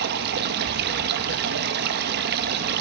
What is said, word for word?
(no speech)